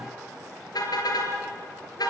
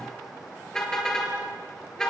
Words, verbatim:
(no speech)